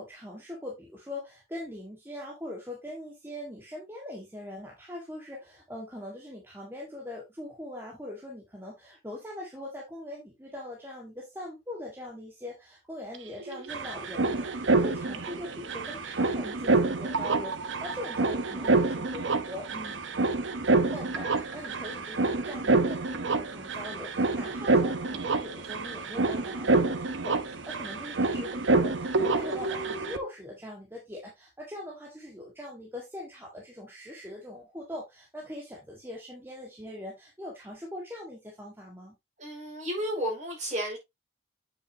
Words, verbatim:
尝试过，比如说跟邻居啊，或者说跟一些你身边的一些人，哪怕说是，嗯，可能就是你旁边住的住户啊，或者说你可能楼下的时候在公园里遇到了这样的一个散步的这样的一些公园里的这样一些老人，你可以尝试着比如说跟他们进行一些交流，那这种交流可能就是会有个嗯蛮挺真诚的，那你可以就是这样跟别人进行交流，哪怕说你可能有的时候你也没有办法跟他听懂，那可能就是只是跟他们交流到百分之六十的这样的一个点，那这样的话就是有这样的一个现场的这种实时的这种互动，那可以选择这些身边的这些人，你有尝试过这样的一些方法吗？嗯，因为我目前